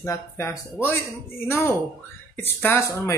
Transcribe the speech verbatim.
Not fast. Well, you know, it's fast on my